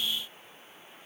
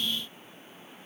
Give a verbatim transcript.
(no speech)